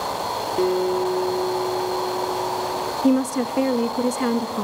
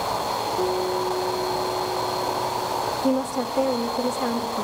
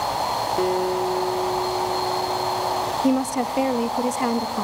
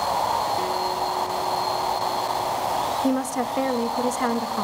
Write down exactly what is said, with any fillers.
He must have fairly put his hand upon